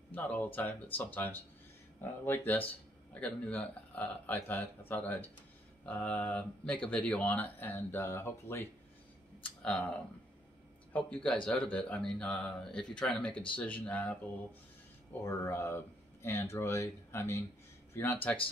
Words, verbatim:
not all the time, but sometimes. Uh, like this, I got a new uh, iPad. I thought I'd uh, make a video on it and uh, hopefully um, help you guys out a bit. I mean, uh, if you're trying to make a decision, Apple or uh, Android, I mean, if you're not tech